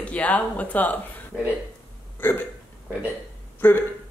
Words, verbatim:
Yeah, what's up? Ribbit. Ribbit. Ribbit. Ribbit.